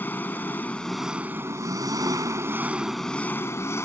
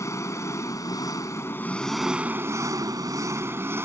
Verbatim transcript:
(no speech)